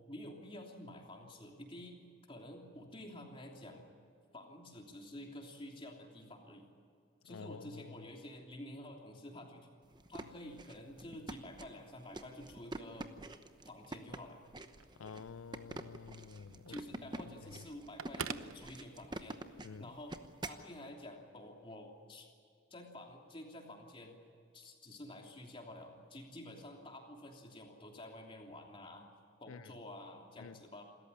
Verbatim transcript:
没有必要去买房子。第一，可能我对他们来讲，房子只是一个睡觉的地方而已。就是我之前我有一些零零后的同事，他就他可以可能就是几百块、两三百块就租一个房间就好了。嗯。就是呃，或者是四五百块就是租一间房间，嗯、然后他对他来讲，我我在房在在房间只是来睡觉罢了，基基本上大部分时间我都在外面玩啊、工作啊、嗯、这样子吧。